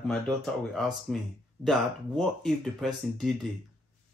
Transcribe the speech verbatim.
My daughter will ask me, Dad, what if the person did it?